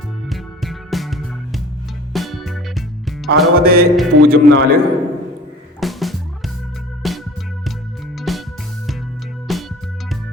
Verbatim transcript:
അറുപത് പൂജ്യം നാല്